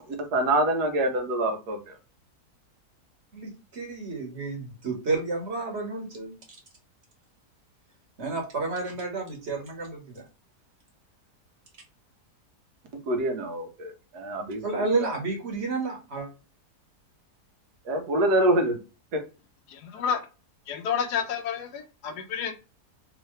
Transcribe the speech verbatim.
സനാതനൊക്കെ ആയിട്ട് എന്തോ തർക്കമൊക്കെ ഞാൻ അത്ര കാര്യണ്ടായിട്ട് അഭിചേരനെ കണ്ടിട്ടില്ല. കുര്യനോ? ഓക്കെ. അല്ലല്ല, അബി കുര്യനല്ല. പുള്ളി തരുള്ളൂ. എന്തോടാ എന്തോടാ ചാത്താൻ പറയുന്നത്? അബി കുര്യൻ